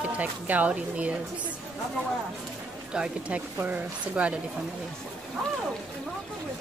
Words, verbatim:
Architect Gaudi lives, the architect for Sagrada de Familia.